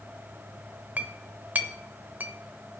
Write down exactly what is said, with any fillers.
(no speech)